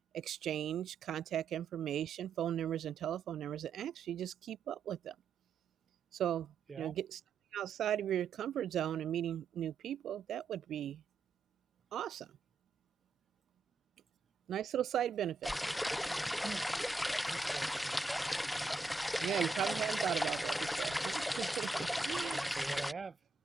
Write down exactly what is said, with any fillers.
exchange contact information, phone numbers, and telephone numbers, and actually just keep up with them. So, you know, Yeah. get stepping outside of your comfort zone and meeting new people, that would be awesome. Nice little side benefit. Hmm. Okay. Yeah, you probably hadn't thought about that before. Can't say that I have.